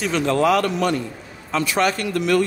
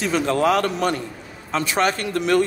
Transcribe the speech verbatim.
receiving a lot of money. I'm tracking the million